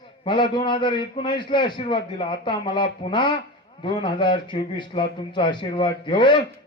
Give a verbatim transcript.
मला दोन हजार एकोणीस ला आशीर्वाद दिला, आता मला पुन्हा दोन हजार चोवीस ला तुमचा आशीर्वाद घेऊन